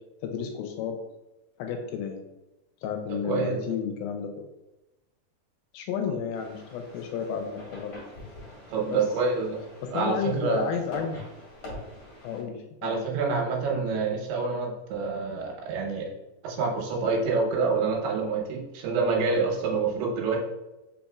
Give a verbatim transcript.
تدريس كورسات، حاجات كده يعني، بتاعة طب ال كويس. تي والكلام ده كله. شوية يعني اشتغلت فيها شوية بعد ما اتخرجت. طب ده بس كويس ده بس أنا على عايز فكرة. عايز عايز أقول. على فكرة أنا عامة نفسي أوي إن أنا أت- يعني أسمع كورسات أي تي أو كده، أو إن أنا أتعلم أي تي عشان ده مجالي أصلا المفروض دلوقتي.